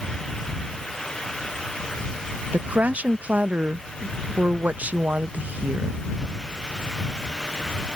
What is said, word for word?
The crash and clatter were what she wanted to hear.